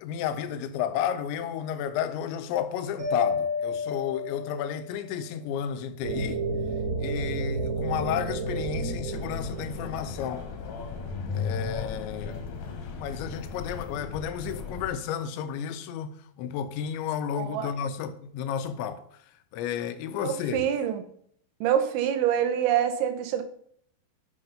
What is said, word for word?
minha vida de trabalho, eu, na verdade, hoje eu sou aposentado. Eu sou, eu trabalhei trinta e cinco anos em T I e com uma larga experiência em segurança da informação. É, mas a gente podemos, podemos ir conversando sobre isso um pouquinho ao longo do nosso, do nosso papo. É, e Meu você? filho, meu filho, ele é cientista